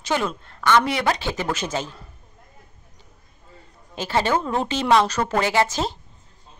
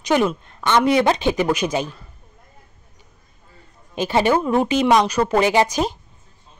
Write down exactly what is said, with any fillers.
চলুন আমি এবার খেতে বসে যাই। এখানেও রুটি মাংস পড়ে গেছে,